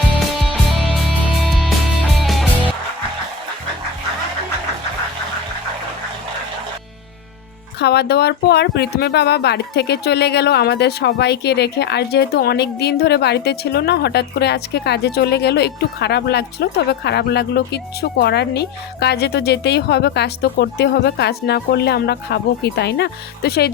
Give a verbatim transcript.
খাওয়া দাওয়ার পর প্রীতমের বাবা বাড়ি থেকে চলে গেল আমাদের সবাইকে রেখে। আর যেহেতু অনেক দিন ধরে বাড়িতে ছিল না, হঠাৎ করে আজকে কাজে চলে গেল, একটু খারাপ লাগছিল। তবে খারাপ লাগলো, কিচ্ছু করার নেই, কাজে তো যেতেই হবে, কাজ তো করতে হবে, কাজ না করলে আমরা খাবো কি, তাই না? তো সেই